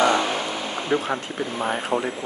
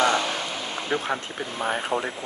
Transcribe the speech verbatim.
ด้วยความที่เป็นไม้เขาเลย